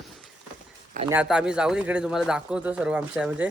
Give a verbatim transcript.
आणि आता आम्ही जाऊन इकडे तुम्हाला दाखवतो सर्व आमच्या म्हणजे